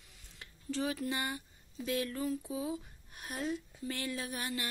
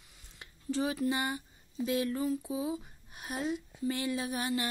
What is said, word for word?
जोतना, बैलों को हल में लगाना।